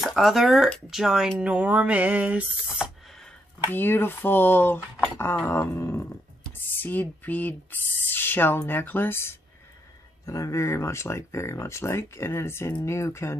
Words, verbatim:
other ginormous, beautiful um, seed bead shell necklace that I very much like, very much like. And it's in New Con